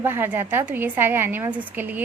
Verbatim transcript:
बाहर जाता तो ये सारे एनिमल्स उसके लिए